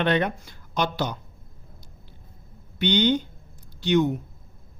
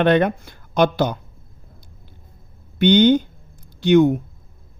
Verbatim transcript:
रहेगा अतः P Q